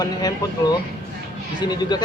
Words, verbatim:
handphone bro. Di sini juga kan